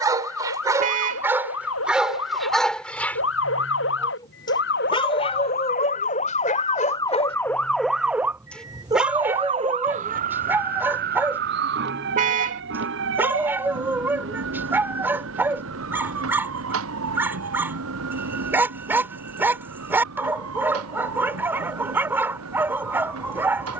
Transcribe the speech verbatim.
(no speech)